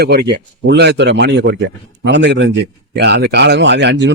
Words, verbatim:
கோரிக்கை உள்ளாயத்துறை மானிய கோரிக்கை நடந்துகிட்டு இருந்துச்சு. அது காலமும் அது அஞ்சு